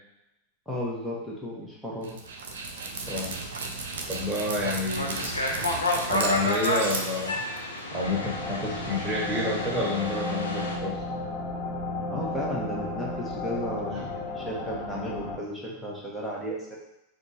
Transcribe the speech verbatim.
اه بالظبط، تو مش فرادة. اه. طب ده يعني حاجة عملية ولا أو ممكن تتنفذ في مشاريع كبيرة وكده ولا مجرد نموذج بس؟ اه فعلا ده متنفذ في كذا يعني شركة بتعمله، كذا شركة شغالة عليه أساسا.